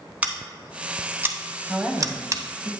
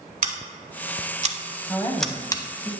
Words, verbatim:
However,